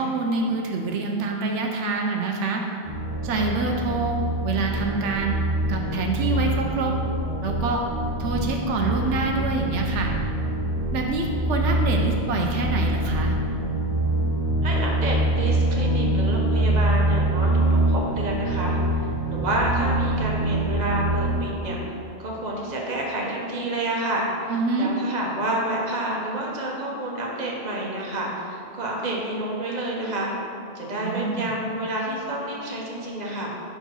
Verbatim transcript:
ข้อมูลในมือถือเรียงตามระยะทางนะคะใส่เบอร์โทรเวลาทำการกับแผนที่ไว้ครบๆแล้วก็โทรเช็คก่อนล่วงหน้าด้วยอย่างเงี้ยค่ะแบบนี้ควรอัปเดตลิสต์บ่อยแค่ไหนล่ะคะให้อัปเดตลิสต์คลินิกหรือโรงพยาบาลอย่างน้อยทุกๆหกเดือนนะคะหรือว่าถ้ามีการเปลี่ยนเวลาเปิดปิดเนี่ยก็ควรที่จะแก้ไขทันทีเลยอะค่ะแล้วถ้าหากว่าแวะผ่านหรือว่าเจอข้อมูลอัปเดตใหม่นะคะก็อัปเดตในโน้ตไว้เลยนะคะจะได้แม่นยำเวลาที่ต้องรีบใช้จริงๆนะคะ